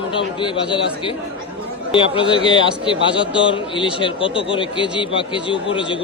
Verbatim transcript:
মোটামুটি বাজার আজকে আপনাদেরকে আজকে বাজার দর ইলিশের কত করে কেজি বা কেজি উপরে যেগুলো